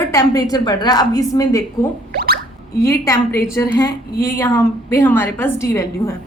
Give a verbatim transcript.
Temperature बढ़ रहा है। अब इसमें देखो ये टेम्परेचर है, ये यहाँ पे हमारे पास डी वैल्यू है।